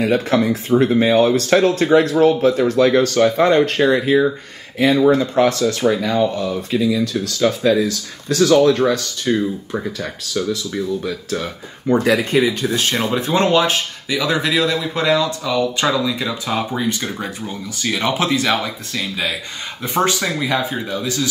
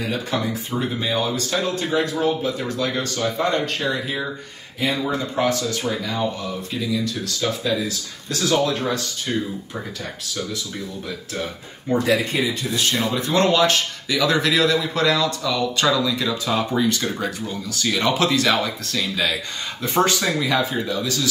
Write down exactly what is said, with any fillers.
ended up coming through the mail. It was titled To Greg's World, but there was Legos, so I thought I would share it here. And we're in the process right now of getting into the stuff that is, this is all addressed to Brickitect, so this will be a little bit uh, more dedicated to this channel. But if you want to watch the other video that we put out, I'll try to link it up top, or you can just go to Greg's World and you'll see it. I'll put these out like the same day. The first thing we have here though, this is